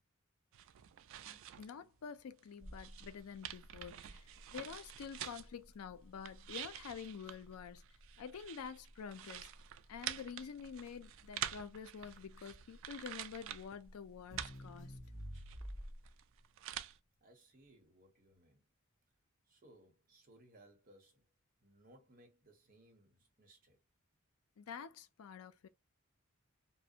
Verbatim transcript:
Not perfectly, but better than before. There are still conflicts now, but we are not having world wars. I think that's progress. And the reason we made that progress was because people remembered what the wars cost. I see what you mean. So, story help us not make the same mistake. That's part of it.